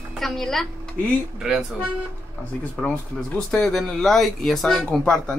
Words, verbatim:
Camila y Renzo. Así que esperamos que les guste, denle like y ya saben, compartan.